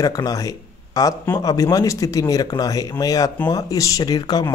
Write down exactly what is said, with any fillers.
रखना है, आत्म अभिमानी स्थिति में रखना है। मैं आत्मा इस शरीर का